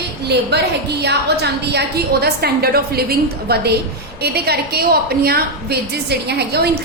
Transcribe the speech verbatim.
labour ਹੈਗੀ ਆ ਉਹ ਚਾਹੁੰਦੀ ਆ ਕਿ ਉਹਦਾ ਸਟੈਂਡਰਡ ਆਫ ਲਿਵਿੰਗ ਵਧੇ, ਇਹਦੇ ਕਰਕੇ ਉਹ ਆਪਣੀਆਂ ਵੇਜਸ ਜਿਹੜੀਆਂ ਹੈਗੀਆਂ ਉਹ